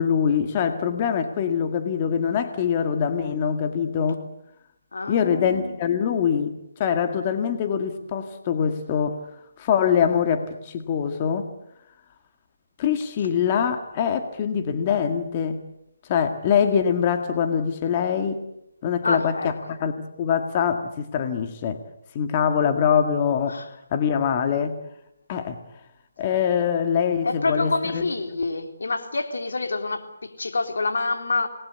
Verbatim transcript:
lui, cioè il problema è quello, capito? Che non è che io ero da meno, capito? Io ero Ah, identica a lui, cioè era totalmente corrisposto questo folle amore appiccicoso. Priscilla è più indipendente, cioè lei viene in braccio quando dice lei, non è che la puoi ah, ecco. acchiappare alla spupazza, si stranisce, si incavola proprio, la piglia male. Eh, eh, lei È se proprio vuole come i stare... figli. I maschietti di solito sono appiccicosi con la mamma.